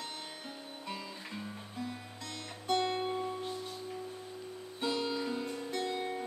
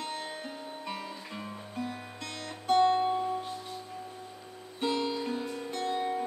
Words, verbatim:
(no speech)